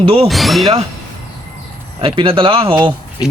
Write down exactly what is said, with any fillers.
Do, Manila ay pinadala oh.